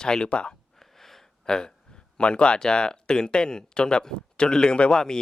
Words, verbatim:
ใช่หรือเปล่าเออมันก็อาจจะตื่นเต้นจนแบบจนลืมไปว่ามี